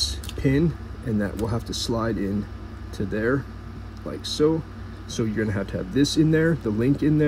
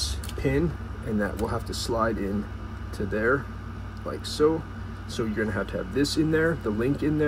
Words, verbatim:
pin, and that will have to slide in to there like so. So you're gonna have to have this in there, the link in there.